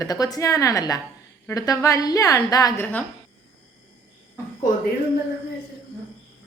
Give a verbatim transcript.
ഇവിടുത്തെ കൊച്ചു ഞാനാണല്ല. ഇവിടുത്തെ വലിയ ആളുടെ ആഗ്രഹം